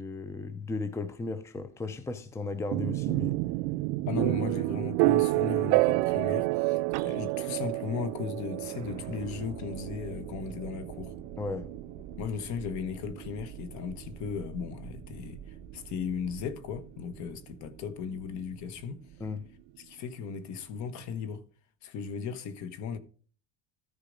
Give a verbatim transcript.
de l'école primaire, tu vois. Toi, je sais pas si t'en as gardé aussi, mais... Ah non, mais moi j'ai vraiment plein de souvenirs en école primaire, euh, tout simplement à cause de, tu sais, de tous les jeux qu'on faisait euh, quand on était dans la cour. Ouais. Moi je me souviens que j'avais une école primaire qui était un petit peu, euh, bon, elle était, c'était une Z E P quoi, donc euh, c'était pas top au niveau de l'éducation, Hum. ce qui fait qu'on était souvent très libre. Ce que je veux dire, c'est que tu vois, on